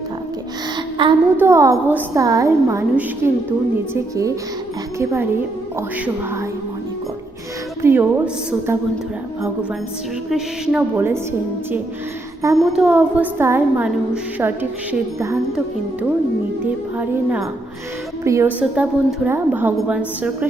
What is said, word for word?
থাকে। এমতো অবস্থায় মানুষ কিন্তু নিজেকে একেবারে অসহায় মনে করে। প্রিয় শ্রোতা বন্ধুরা, ভগবান শ্রীকৃষ্ণ বলেছেন যে এমতো অবস্থায় মানুষ সঠিক সিদ্ধান্ত কিন্তু নিতে পারে না। প্রিয় শ্রোতা বন্ধুরা, ভগবান শ্রীকৃষ্ণ